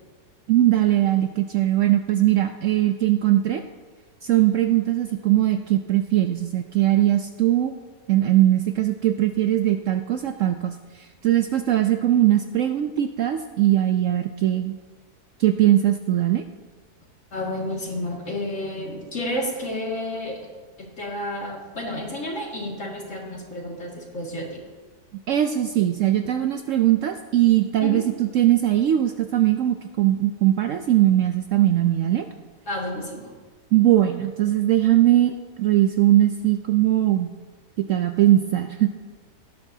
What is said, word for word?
Dale, dale, qué chévere. Bueno, pues mira, el que encontré son preguntas así como de qué prefieres, o sea, qué harías tú, en, en este caso, qué prefieres de tal cosa a tal cosa. Entonces, pues te voy a hacer como unas preguntitas y ahí a ver qué, qué piensas tú, dale. Ah, buenísimo. Eh, ¿quieres que te haga, bueno, enséñame y tal vez te haga unas preguntas después yo a ti? Eso sí, o sea, yo te hago unas preguntas y tal vez si Ujú. tú tienes ahí, buscas también como que com- comparas y me, me haces también a mí, dale. Ah, buenísimo. Bueno, entonces déjame reviso una así como que te haga pensar.